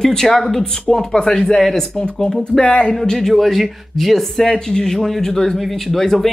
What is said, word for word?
Aqui o Thiago do Desconto Passagens Aéreas ponto com ponto br. No dia de hoje, dia sete de junho de dois mil e vinte e dois, eu venho